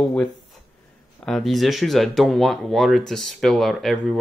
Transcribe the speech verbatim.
with uh, these issues. I don't want water to spill out everywhere.